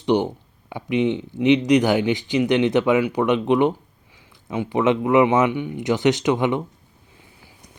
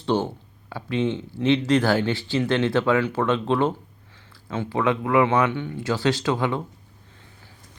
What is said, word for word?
তো আপনি নির্দ্বিধায় নিশ্চিন্তে নিতে পারেন প্রোডাক্টগুলো, এবং প্রোডাক্টগুলোর মান যথেষ্ট ভালো।